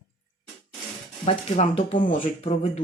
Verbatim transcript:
Батьки вам допоможуть, проведуть.